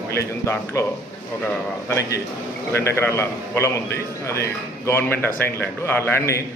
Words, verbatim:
Village ఉంది. దాంట్లో ఒక అతనికి రెండు ఎకరాల పొలం ఉంది. అది గవర్నమెంట్ అసైన్ ల్యాండ్. ఆ ల్యాండ్ని